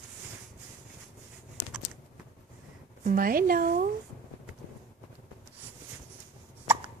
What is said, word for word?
Milo.